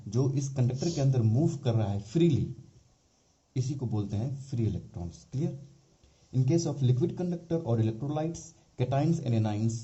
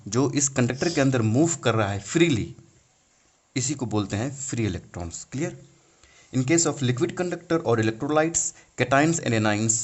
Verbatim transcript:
जो इस कंडक्टर के अंदर मूव कर रहा है फ्रीली, इसी को बोलते हैं free electrons. Clear? In case of liquid conductor और इलेक्ट्रोलाइट्स, कैटायंस एंड एनाइंस